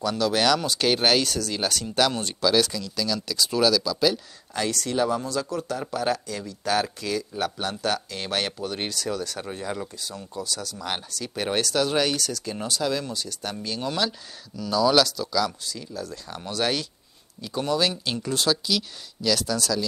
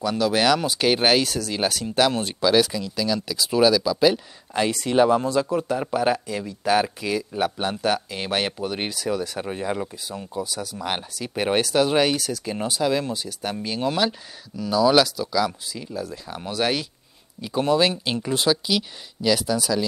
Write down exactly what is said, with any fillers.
Cuando veamos que hay raíces y las sintamos y parezcan y tengan textura de papel, ahí sí la vamos a cortar para evitar que la planta eh, vaya a podrirse o desarrollar lo que son cosas malas, ¿sí? Pero estas raíces que no sabemos si están bien o mal, no las tocamos, ¿sí? Las dejamos ahí. Y como ven, incluso aquí ya están saliendo